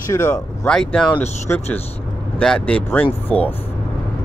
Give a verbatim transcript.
You to write down the scriptures that they bring forth.